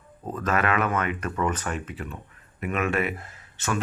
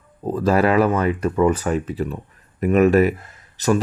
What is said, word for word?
ധാരാളമായിട്ട് പ്രോത്സാഹിപ്പിക്കുന്നു. നിങ്ങളുടെ സ്വന്തം